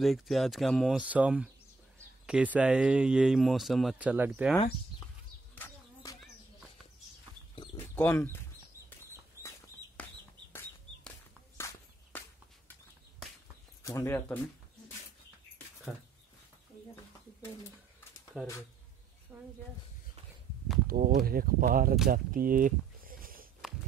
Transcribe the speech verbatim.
देखते हैं आज का मौसम कैसा है। यही मौसम अच्छा लगता है। कौन मोंडे आता नहीं खा कर तो एक बार जाती है।